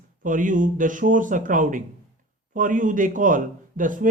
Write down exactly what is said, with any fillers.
For you, the shores are crowding. For you, they call, the swim